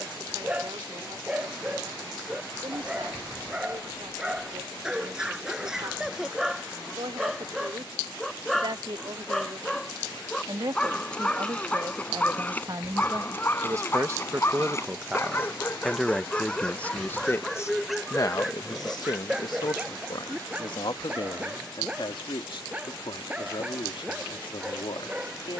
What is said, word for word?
And therefore, his other skills is added on the time in his life. It was first for political power and directed against new states. Now it has assumed a social form. It is all-prevailing and has reached the point of revolution and civil war.